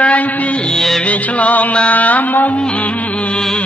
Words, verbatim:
Anh thì vì cho lòng na mong